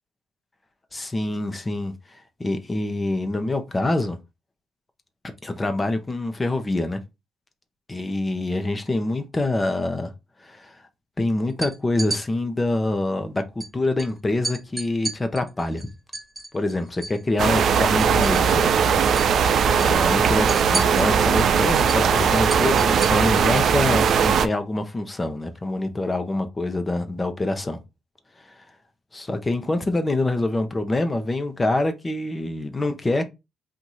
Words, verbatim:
Sim, sim. E, e no meu caso, eu trabalho com ferrovia, né? E a gente tem muita, tem muita coisa assim da, da cultura da empresa que te atrapalha. Por exemplo, você quer criar um equipamento novo, a gente vai, a gente vai dizer, "Pô, essa empresa tem alguma função, né, para monitorar alguma coisa da, da operação. Só que aí, enquanto você está tentando resolver um problema, vem um cara que não quer